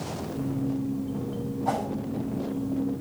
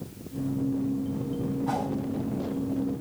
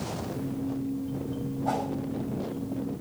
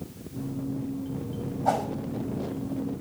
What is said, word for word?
(no speech)